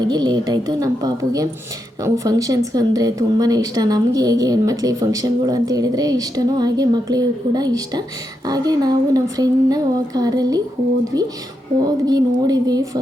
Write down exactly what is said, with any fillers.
ಹಾಗೆ ಲೇಟ್ ಆಯಿತು. ನಮ್ಮ ಪಾಪುಗೆ ಫಂಕ್ಷನ್ಸ್ ಅಂದರೆ ತುಂಬಾ ಇಷ್ಟ. ನಮಗೆ ಹೇಗೆ ಹೆಣ್ಮಕ್ಳಿಗೆ ಫಂಕ್ಷನ್ಗಳು ಅಂತ ಹೇಳಿದರೆ ಇಷ್ಟನೋ ಹಾಗೆ ಮಕ್ಕಳಿಗೂ ಕೂಡ ಇಷ್ಟ. ಹಾಗೆ ನಾವು ನಮ್ಮ ಫ್ರೆಂಡ್ನ ಕಾರಲ್ಲಿ ಹೋದ್ವಿ ಹೋದ್ವಿ ನೋಡಿದ್ವಿ.